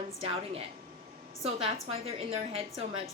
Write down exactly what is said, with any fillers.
one's doubting it. So that's why they're in their head so much,